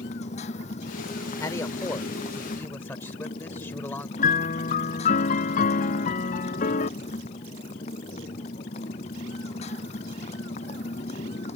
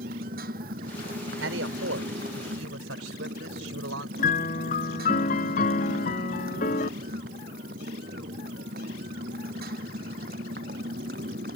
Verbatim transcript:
Hattie up four. You with such swiftness, shoot along three.